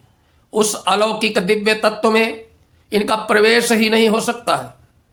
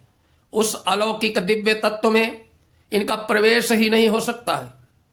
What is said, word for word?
उस अलौकिक दिव्य तत्व में इनका प्रवेश ही नहीं हो सकता है।